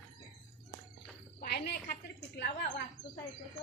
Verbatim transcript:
पाय नाही खातर पिकला वा वास्तू साहित्य